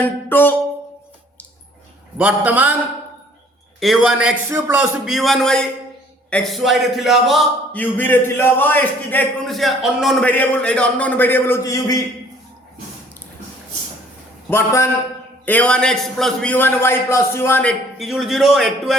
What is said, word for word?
बर्तमान ए one x plus B one Y x Y रे थिले हबो यूवी रे थिले हबो एस टी दे कोन से अननोन वेरिएबल एटा अननोन वेरिएबल होची यूवी बर्तमान ए one x plus B one Y plus C one equal zero A to